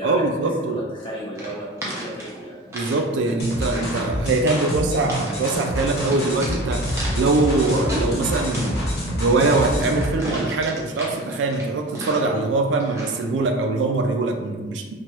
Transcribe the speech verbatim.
اه بالظبط ولا تتخيل دوت بالظبط. يعني انت انت هي كانت بتوسع بتوسع خيالك قوي دلوقتي. انت لو لو مثلا روايه وهتعمل فيلم او حاجه انت مش هتعرف تتخيل، انت تقعد تتفرج على اللي هو فاهم ممثلهولك او اللي هو موريهولك، مش